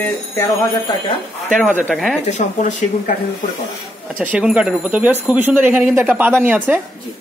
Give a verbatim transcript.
তেরো হাজার টাকা তেরো হাজার টাকা হ্যাঁ, এটা সম্পূর্ণ সেগুন কাঠের উপরে করা। আচ্ছা, সেগুন কাঠের উপর। তো ভিউয়ার্স খুবই সুন্দর। এখানে কিন্তু একটা পাদানি আছে,